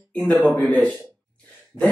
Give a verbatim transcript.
in the population.